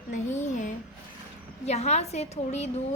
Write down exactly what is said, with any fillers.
नहीं है। यहाँ से थोड़ी दूर